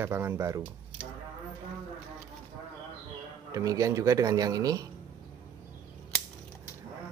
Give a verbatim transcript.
lapangan baru. Demikian juga dengan yang ini.